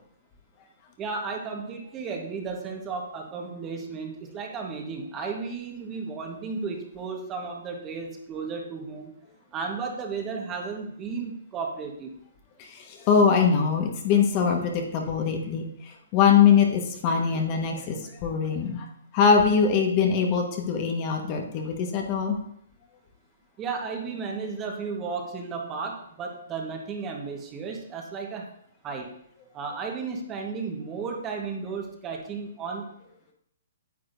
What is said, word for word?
Yeah, I completely agree. The sense of accomplishment is like amazing. I will be wanting to explore some of the trails closer to home, and but the weather hasn't been cooperative. Oh, I know. It's been so unpredictable lately. One minute is funny and the next is pouring. Have you a- been able to do any outdoor activities at all? Yeah, I we managed a few walks in the park, but the nothing ambitious as like a hike. Uh, I've been spending more time indoors catching on